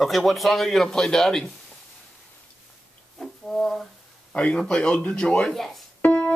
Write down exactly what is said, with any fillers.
Okay, what song are you going to play, Daddy? For... Are you going to play Ode to Joy? Yes.